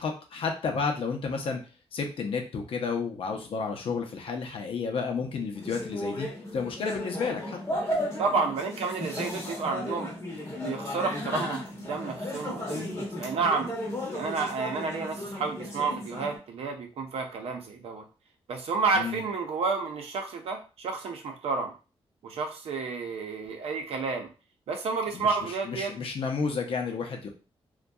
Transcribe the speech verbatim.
تتحقق حتى بعد لو أنت مثلًا سِبت النت وكده وعاوز تدوّر على شغل في الحياة الحقيقية بقى، ممكن الفيديوهات اللي زي دي تبقى مشكلة بالنسبة لك حتى. طبعًا، وبعدين كمان اللي زي دول بيبقى عندهم بيخسرك كمان قدام نفسهم. أي نعم، يعني أنا يعني أنا ليّا ناس صحابي بيسمعوا فيديوهات اللي هي بيكون فيها كلام زي دوّة، بس هم عارفين إمم. من جواهم إن الشخص ده شخص مش محترم، وشخص أي كلام، بس هم بيسمعوا مش مش الفيديوهات مش ديّة مش نموذج يعني الواحد ي